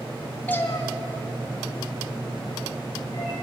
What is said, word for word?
(no speech)